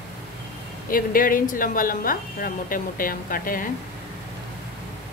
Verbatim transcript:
एक डेढ़ इंच लंबा लंबा थोड़ा मोटे मोटे हम काटे हैं।